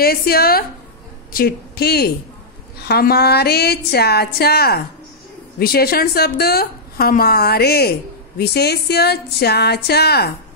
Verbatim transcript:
चिट्ठी, हमारे चाचा, विशेषण शब्द हमारे, विशेष्य चाचा।